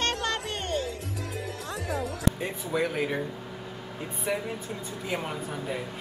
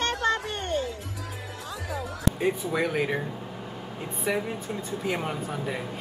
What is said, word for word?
It's way later. It's seven twenty-two p m on a Sunday.